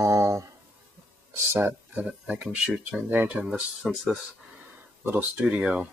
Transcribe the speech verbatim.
small set that I can shoot during the daytime. This, since this little studio